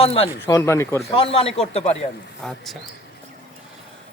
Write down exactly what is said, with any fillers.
সম্মানী সম্মানী করবে সম্মানী করতে পারি আমি। আচ্ছা